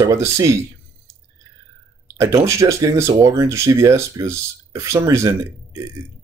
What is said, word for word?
talk about the C. I don't suggest getting this at Walgreens or C V S because if for some reason it,